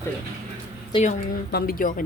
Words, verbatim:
Ito yung pambidyo